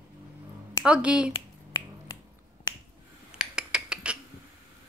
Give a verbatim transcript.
Oggi.